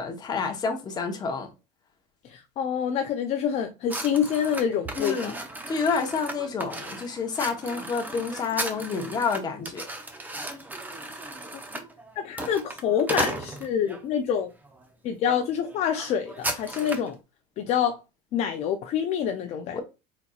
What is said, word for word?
呃，他俩相辅相成。哦，那肯定就是很很新鲜的那种味道、嗯，就有点像那种就是夏天喝冰沙那种饮料的感觉。那它的口感是那种比较就是化水的，还是那种比较奶油 creamy 的那种感觉？